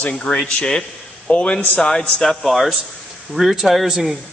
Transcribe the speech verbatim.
in great shape. Owen side step bars. Rear tires in